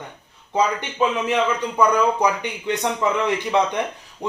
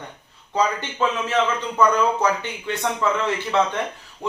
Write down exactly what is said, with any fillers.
quadratic polynomial अगर तुम पढ़ रहे हो, क्वाड्रेटिक इक्वेशन पढ़ रहे हो, एक ही बात है,